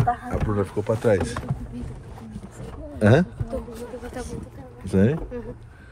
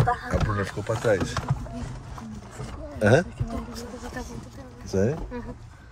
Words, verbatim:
A Bruna ficou pra trás. Hã? Sei.